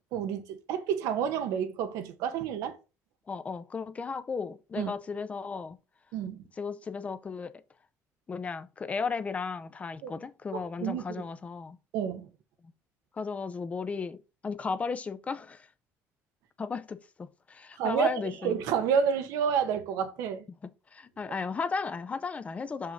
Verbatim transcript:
그 우리 지- 해피 장원영 메이크업 해줄까? 생일날? 어, 어, 그렇게 하고 응, 내가 집에서, 응. 지금 집에서 그, 뭐냐, 그 에어랩이랑 다 있거든? 그거 어, 완전 너무 좋아. 가져가서, 어. 가져가지고 머리, 아니, 가발을 씌울까? 가발도 있어. 가발도 가면을, 있으니까. 가면을 씌워야 될 것 같아. 아니, 아니, 화장, 아니, 화장을 잘 해줘, 나.